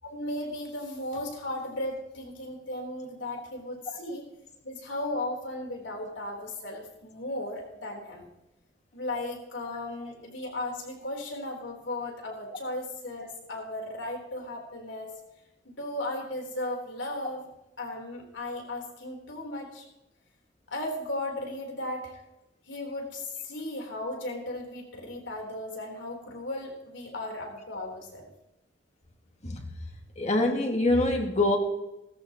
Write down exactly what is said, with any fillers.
Maybe the most heartbreaking thing that he would see is how often we doubt ourselves more than him. Like um, we ask, we question our worth, our choices, our right to happiness. Do I deserve love? Am I asking too much? If God read that, he would see how gentle we treat others and how cruel we are up to ourselves. And you know, if God